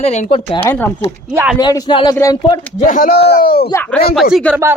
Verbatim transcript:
Raincoat પહેરાઈને રમશું. યા ladies ને અલગ raincoat. જે હેલો પછી ગરબા